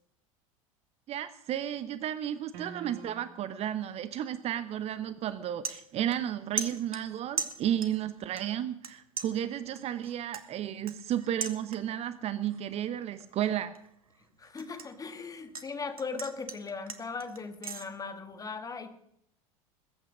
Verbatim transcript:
Ya sé, yo también justo no me estaba acordando, de hecho me estaba acordando cuando eran los Reyes Magos y nos traían juguetes, yo salía eh, súper emocionada, hasta ni quería ir a la escuela. Sí, me acuerdo que te levantabas desde la madrugada y